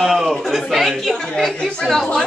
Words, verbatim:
Oh, it's Thank like, you. Thank you for that one.